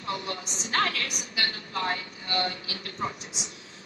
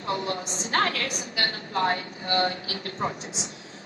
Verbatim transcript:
scenarios and then applied uh, in the projects.